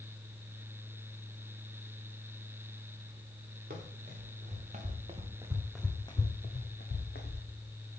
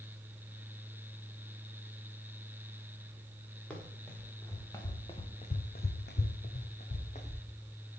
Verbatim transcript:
(no speech)